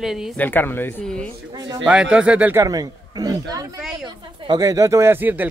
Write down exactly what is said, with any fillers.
Le dice. Del Carmen le dice. Sí. Va, entonces del Carmen. Del Carmen. Ok, entonces te voy a decir del